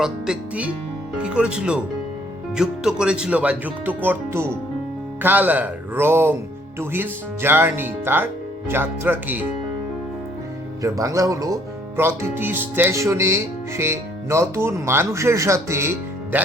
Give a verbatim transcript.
প্রত্যেকটি কি করেছিল? যুক্ত করেছিল বা যুক্ত করত colour, wrong, to his journey, তার যাত্রাকে। বাংলা হলো প্রতিটি স্টেশনে সে নতুন মানুষের সাথে